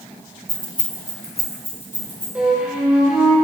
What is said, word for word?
(no speech)